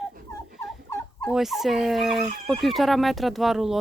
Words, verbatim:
Ось по півтора метра два рулони.